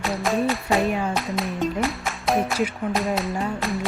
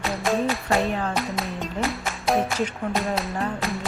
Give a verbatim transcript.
fry ಆದ ಮೇಲೆ ಹೆಚ್ಚಿಟ್ಕೊಂಡಿರೋ ಎಲ್ಲ